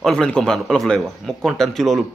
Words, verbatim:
olof lañ comprendre olof lay wax mu kontaan ci loolu